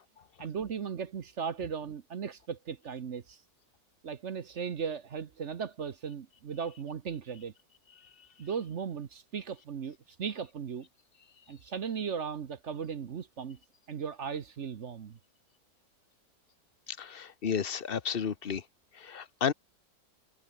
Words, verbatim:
And don't even get me started on unexpected kindness, like when a stranger helps another person without wanting credit. Those moments speak up on you, sneak up on you, and suddenly your arms are covered in goosebumps and your eyes feel warm. Yes, absolutely.